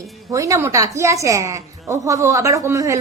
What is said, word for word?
হই না মোটা কি আছে ও হবো আবার কমে ফেল